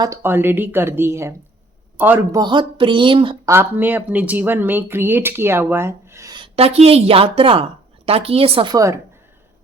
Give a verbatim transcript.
बात ऑलरेडी कर दी है और बहुत प्रेम आपने अपने जीवन में क्रिएट किया हुआ है ताकि ये यात्रा, ताकि ये सफ़र